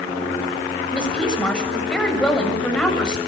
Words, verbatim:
Miss Peasemarsh was very willing for now proceed